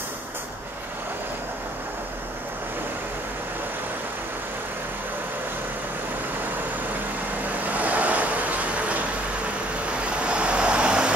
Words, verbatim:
(no speech)